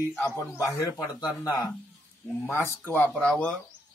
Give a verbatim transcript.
आपण बाहेर पडताना मास्क वापरावं,